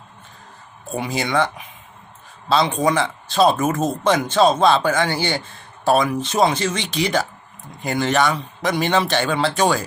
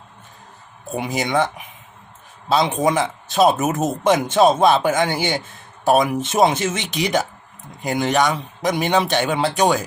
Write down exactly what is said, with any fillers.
ผมเห็นละบางคนอ่ะชอบดูถูกเปิ้ลชอบว่าเปิ้ลอันอย่างนี้ตอนช่วงที่วิกฤตอ่ะเห็นหรือยังเปิ้ลมีน้ำใจเปิ้ลมาช่วย